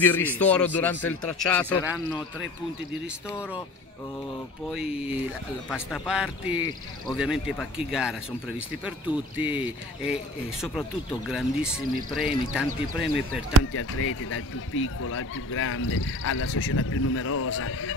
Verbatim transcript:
di ristoro sì, sì, durante sì, il tracciato? Ci saranno tre punti di ristoro, oh, poi la pasta party, ovviamente i pacchi gara sono previsti per tutti e, e soprattutto grandissimi premi, tanti premi per tanti atleti, dal più piccolo al più grande, alla società più numerosa,